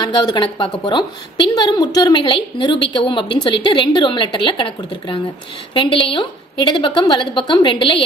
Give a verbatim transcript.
நான்காவது கணக்கு பார்க்க போறோம். பின்வரும் முற்றொருமைகளை நிரூபிக்கவும் அப்படின்னு சொல்லிட்டு ரெண்டு ரோம் லெட்டர்ல கணக்கு கொடுத்திருக்காங்க. ரெண்டுலயும் இடது பக்கம் வலது பக்கம் ரெண்டுல